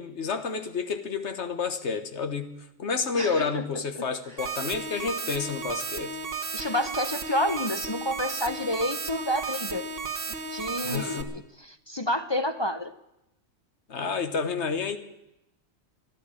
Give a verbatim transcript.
exatamente o dia que ele pediu para entrar no basquete. Eu digo, começa a melhorar no que você faz, comportamento, que a gente pensa no basquete. E o basquete é pior ainda, se não conversar direito, dá briga. De se bater na quadra. Ah, e tá vendo aí, aí